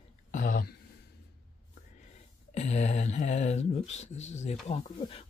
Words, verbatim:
Uh, and has, whoops, this is the Apocrypha.